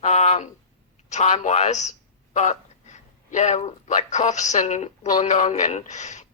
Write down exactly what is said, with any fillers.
um, time-wise. But, yeah, like coughs and Wollongong and